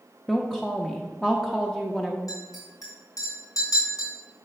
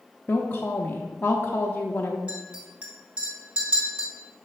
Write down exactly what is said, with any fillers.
Don't call me. I'll call you when I'm...